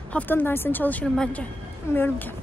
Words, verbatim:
Haftanın dersini çalışırım bence. Bilmiyorum ki.